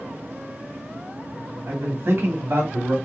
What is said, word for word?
I've been thinking about the